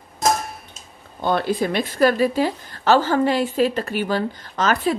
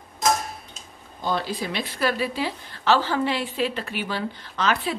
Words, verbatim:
और इसे मिक्स कर देते हैं। अब हमने इसे तकरीबन आठ से